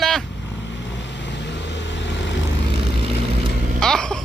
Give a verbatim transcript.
นะเอา